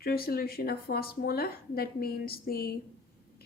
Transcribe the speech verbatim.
True solution of first molar, that means the